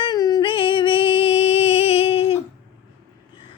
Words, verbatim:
తండ్రివి